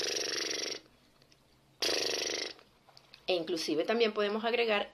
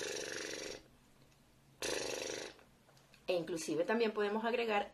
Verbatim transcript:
E inclusive también podemos agregar